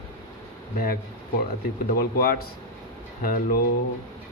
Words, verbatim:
back for the double quotes, hello